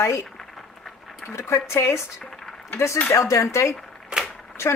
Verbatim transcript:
Right. Give it a quick taste. This is al dente.